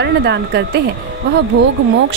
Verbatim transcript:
दान करते हैं वह भोग मोक्ष